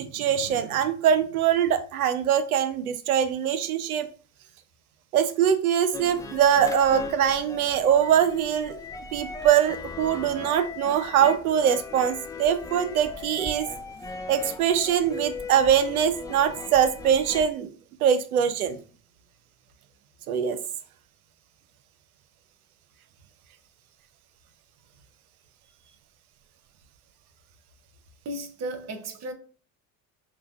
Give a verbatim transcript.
situation. Uncontrolled anger can destroy relationship. Exclusive the uh, crying may overwhelm people who do not know how to respond. Therefore, the key is expression with awareness, not suspension to explosion. So yes. Is the express